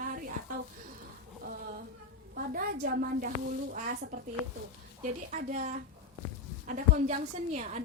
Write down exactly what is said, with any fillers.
hari atau uh, pada zaman dahulu ah seperti itu. Jadi ada ada conjunctionnya.